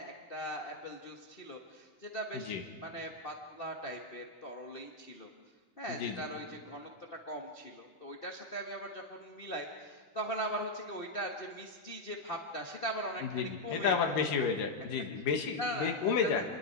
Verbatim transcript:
একটা Apple juice ছিল যেটা বেশ জি। মানে পাতলা টাইপের তরলেই ছিল। হ্যাঁ? জি, জি। যেটার ওই যে ঘনত্বটা কম ছিল। তো ঐটার সাথে আমি আবার যখন মিলাই তখন আবার হচ্ছে কি ঐটার যে মিষ্টি যে ভাবটা সেটা আবার জি, অনেকখানি জি। এটা কমে আবার যায়। বেশি হয়ে যায়। জি, জি। বেশি না, না, বে কমে ওইটা না যায়।